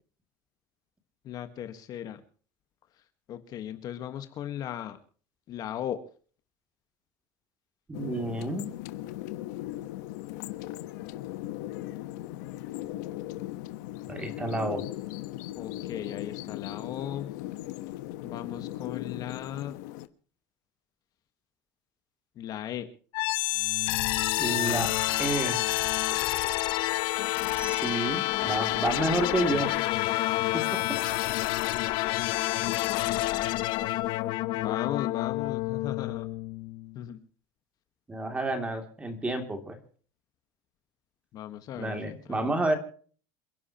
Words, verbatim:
La tercera. Ok, entonces vamos con la, la O. Bien. Ahí está la O. Ok, ahí está la O. Vamos con la, la E. La E. Sí, va, va mejor que yo. Vamos, vamos. Me vas a ganar en tiempo, pues. Vamos a ver. Dale, vamos a ver.